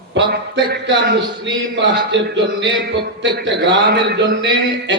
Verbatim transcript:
প্রত্যেকটা মুসলিম রাষ্ট্রের জন্য, প্রত্যেকটা গ্রামের জন্য